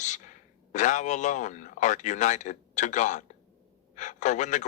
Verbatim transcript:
Thou alone art united to God. For when the